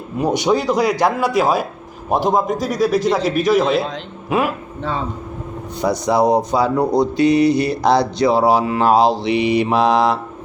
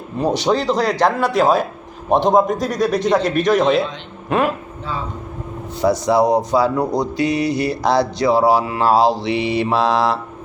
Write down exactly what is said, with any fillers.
শহীদ হয়ে জান্নাতি হয় অথবা পৃথিবীতে বেঁচে থাকে বিজয়ী হয়ে, হুম ফাসাওফা নুতিহি আজরান আযীমা,